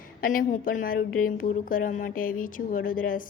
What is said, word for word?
અને હું પણ મારું ડ્રીમ પૂરું કરવા માટે આવી છું વડોદરા